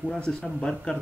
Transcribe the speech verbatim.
पूरा system work करता